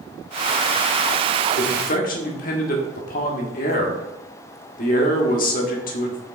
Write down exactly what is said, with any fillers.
The perfection depended upon the air. The air was subject to it